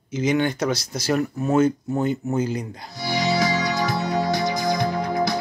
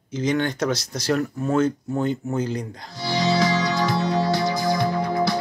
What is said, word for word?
y viene esta presentación muy, muy, muy linda.